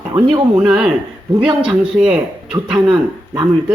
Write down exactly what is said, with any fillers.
언니가 오늘 무병장수에 좋다는 나물들